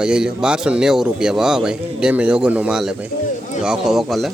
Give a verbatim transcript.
જોઈજો બારસો નેવું રૂપિયા ભાવ ભાઈ, ડેમેજ વગરનો માલ હે ભાઈ, જો આખો વકલ